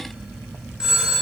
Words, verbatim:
(no speech)